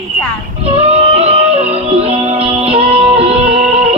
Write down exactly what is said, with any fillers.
চাঁদ।